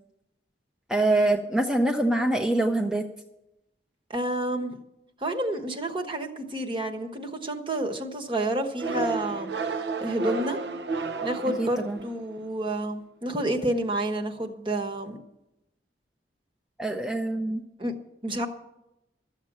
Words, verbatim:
آه مثلا ناخد معانا ايه لو هندات؟ أم هو احنا مش هناخد حاجات كتير يعني، ممكن ناخد شنطة شنطة صغيرة فيها هدومنا. ناخد اكيد طبعا. برضو آه، ناخد ايه تاني معانا؟ ناخد آم، آه آم، م- مش عارفة.